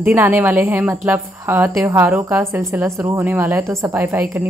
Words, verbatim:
दिन आने वाले हैं, मतलब त्योहारों का सिलसिला शुरू होने वाला है, तो सफाई वफाई करनी